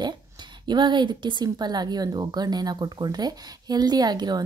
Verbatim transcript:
ಇವಾಗ ಇದಕ್ಕೆ ಸಿಂಪಲ್ ಆಗಿ ಒಂದು ಒಗ್ಗರಣೆನ ಕೊಟ್ಕೊಂಡ್ರೆ ಹೆಲ್ದಿ ಆಗಿರೋ